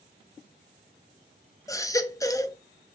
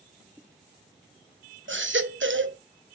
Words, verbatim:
(no speech)